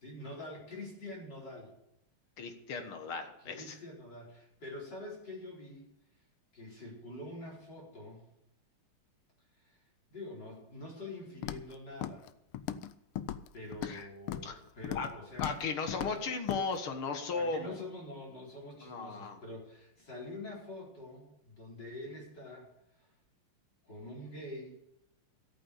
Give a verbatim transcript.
Sí, Nodal, Cristian Nodal. Cristian Nodal. Cristian Nodal. Pero ¿sabes qué? Yo vi que circuló una foto, digo, no, no estoy infiriendo nada, pero... pero a, o sea, aquí no somos chismosos, no somos... Aquí no somos, no, no somos chismosos, no. Pero salió una foto donde él está con un gay